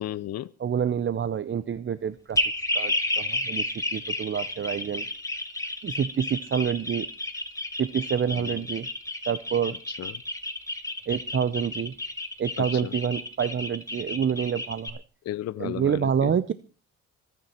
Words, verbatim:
হুম, হুম। ওগুলো নিলে ভালো হয়। ইন্টিগ্রেটেড গ্রাফিক্স কার্ড সহ এই যে সিপিইউ কতগুলো আছে Ryzen ফিফটি সিক্স হান্ড্রেড জি, ফিফটি সেভেন হান্ড্রেড জি, তারপর আচ্ছা। এইট থাউজেন্ড জি, এইট থাউজেন্ড আচ্ছা। ফাইভ হান্ড্রেড জি এগুলো নিলে ভালো হয়। এগুলো এ ভালো নিলে হয় ভালো নাকি? হয় কি